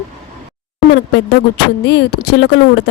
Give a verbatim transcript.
మనకు పెద్ద గుచ్చుంది, చిలకలు ఉడతాయి